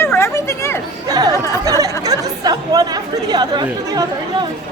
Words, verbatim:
Where everything is. Yeah, it's good, good to stuff one after the other, after yeah. the other, yeah.